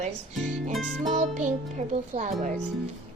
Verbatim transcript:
and small pink purple flowers.